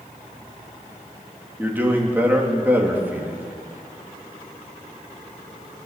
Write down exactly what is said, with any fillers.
You're doing better and better, Phoenix.